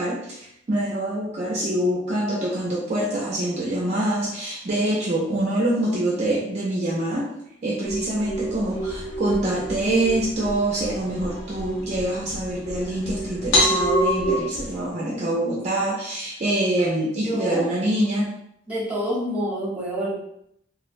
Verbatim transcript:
Me ha dejado de buscar, sigo buscando, tocando puertas, haciendo llamadas. De hecho, uno de los motivos de, de mi llamada es precisamente como contarte esto, si a lo mejor tú llegas a saber de alguien que esté interesado en venirse a trabajar acá a Bogotá eh, y cuidar a Yo, una niña. de todos modos, voy a